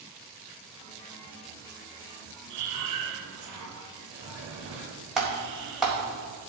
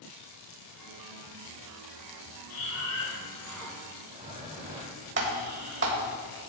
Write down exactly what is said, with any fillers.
(no speech)